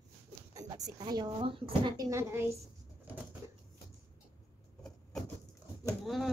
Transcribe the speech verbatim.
Unboxing tayo. Buksan natin na guys. Wow.